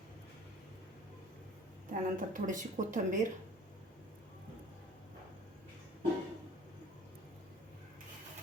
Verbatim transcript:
त्यानंतर थोडीशी कोथिंबीर,